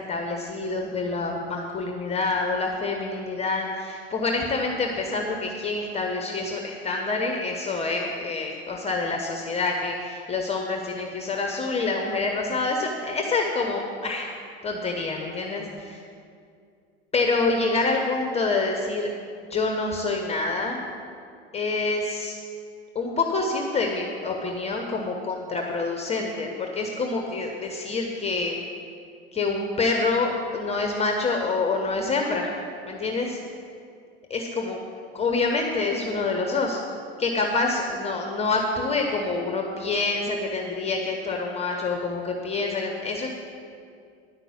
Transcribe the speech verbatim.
establecidos de la masculinidad o la feminidad, pues honestamente empezando que quien estableció esos estándares, eso es eh, cosa de la sociedad, que los hombres tienen que ser azul y las mujeres rosadas, eso, eso es como ah, tontería, ¿me entiendes? Pero llegar al punto de decir yo no soy nada es un poco, siento de mi opinión, como contraproducente, porque es como que decir que, que un perro no es macho o, o no es hembra, ¿me entiendes? Es como, obviamente es uno de los dos, que capaz no, no actúe como uno piensa que tendría que actuar un macho, o como que piensa, eso